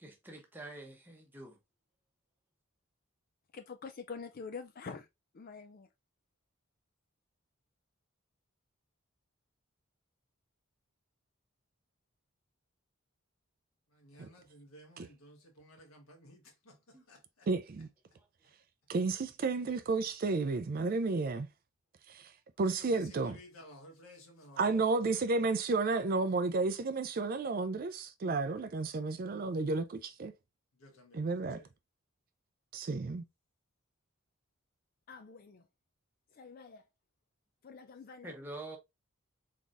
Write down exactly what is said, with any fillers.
qué estricta es eh, Yu. Que poco se conoce Europa. Madre mía. Mañana tendremos entonces, ponga la campanita. Sí. Qué insistente el coach David, madre mía. Por cierto. Ah, no, dice que menciona, no, Mónica dice que menciona Londres, claro, la canción menciona Londres, yo lo escuché. Yo también. Es verdad. Sí. Ah, bueno. Salvada por la campana. Perdón.